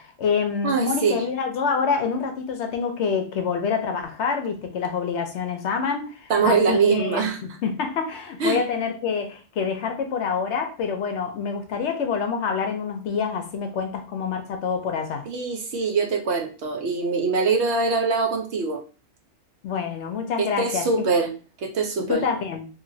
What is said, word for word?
Em, Ay, Moni, sí, querida, yo ahora en un ratito ya tengo que, que volver a trabajar, viste que las obligaciones llaman, estamos en la así misma. que voy a tener que, que dejarte por ahora, pero bueno, me gustaría que volvamos a hablar en unos días, así me cuentas cómo marcha todo por allá. Sí, sí, yo te cuento. Y me, y me alegro de haber hablado contigo. Bueno, muchas Que estés gracias. súper, que estés Tú súper. también.